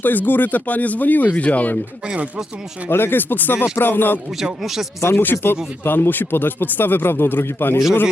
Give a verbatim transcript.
Tutaj z góry te panie dzwoniły, widziałem. Panie Rok, po prostu muszę... Ale jaka jest podstawa prawna? Udział, muszę spisać pan musi, po, pan musi podać podstawę prawną, drogi panie. Nie może